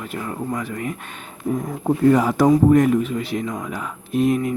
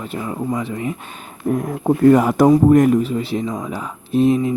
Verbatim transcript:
ကျွန်တော်ဥပမာဆိုရင်ကွန်ပျူတာအသုံးပြုတဲ့လူဆိုရှင်တော့ဒါရင်းရင်း